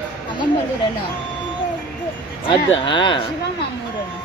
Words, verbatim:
ಅಮ್ಮಮ್ಮೂರನ ಅದಾ ಶಿವ ಮಾಮೂರನ